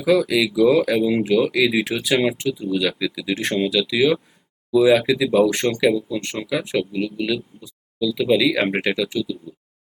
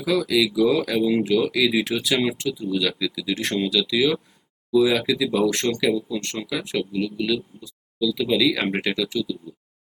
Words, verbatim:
দেখো এই গ এবং জ এই দুইটি হচ্ছে আমার চতুর্ভুজ আকৃতি, দুটি সমজাতীয় বই আকৃতি বাহু সংখ্যা এবং কোণ সংখ্যা সবগুলো বলতে পারি আমরা এটা একটা চতুর্ভুজ।